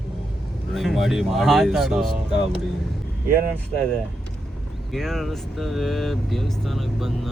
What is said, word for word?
ಮಾಡಿ ಮಾಡಿ ಸುಸ್ತಾಗ್ಬಿಡಿ. ಏನ್ ಅನಿಸ್ತಾ ಇದೆ? ಏನ್ ಅನಿಸ್ತದೆ ದೇವಸ್ಥಾನಕ್ಕೆ ಬಂದ